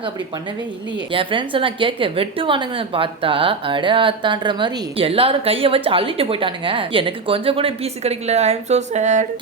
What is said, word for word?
அப்படி பண்ணவே இல்லையே. என் ஃப்ரெண்ட்ஸ் எல்லாம் கேட்க வெட்டுவானுங்கன்னு பார்த்தா அடாத்தான்ற மாதிரி எல்லாரும் கையை வச்சு அள்ளிட்டு போயிட்டானுங்க. எனக்கு கொஞ்சம் கூட பீஸ் கிடைக்கல. I am so sad.